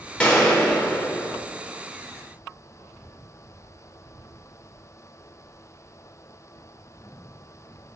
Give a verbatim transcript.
(no speech)